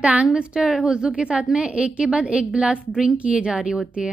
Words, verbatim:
Tang mister हुजू के साथ में एक के बाद एक गिलास ड्रिंक किए जा रही होती है।